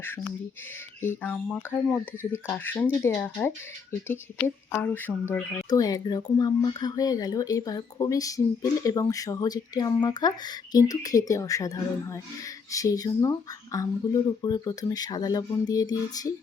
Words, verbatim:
কাসুন্দি। এই আম মাখার মধ্যে যদি কাসুন্দি দেওয়া হয় এটি খেতে আরও সুন্দর হয়। তো একরকম আম মাখা হয়ে গেল। এবার খুবই সিম্পল এবং সহজ একটি আম মাখা, কিন্তু খেতে অসাধারণ হয়। সেই জন্য আমগুলোর উপরে প্রথমে সাদা লবণ দিয়ে দিয়েছি।